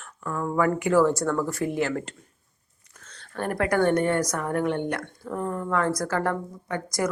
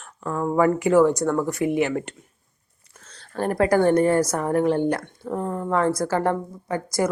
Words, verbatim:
One kilo വെച്ച് നമുക്ക് fill ചെയ്യാൻ പറ്റും. അങ്ങനെ പെട്ടെന്ന് തന്നെ ഞാൻ സാധനങ്ങളെല്ലാം വാങ്ങിച്ചു. കണ്ട പച്ച